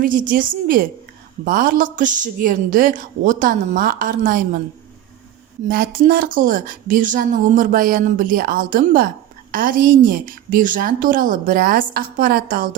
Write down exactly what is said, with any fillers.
Үміт етесің бе? Барлық күш-жігерімді отаныма арнаймын. Мәтін арқылы Бекжанның өмірбаянын біле алдым ба? Әрине, Бекжан туралы біраз ақпарат алдым.